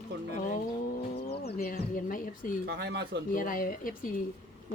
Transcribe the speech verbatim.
คนนั้นโอ้เนี่ยเห็นไหม เอฟ ซี เขาให้มาส่วนตัวมีอะไร เอฟ ซี